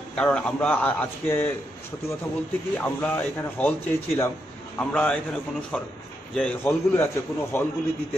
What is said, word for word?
কারণ আমরা আজকে সত্যি কথা বলতে কি আমরা এখানে হল চেয়েছিলাম, আমরা এখানে কোনো যে হলগুলো আছে কোনো হলগুলি দিতে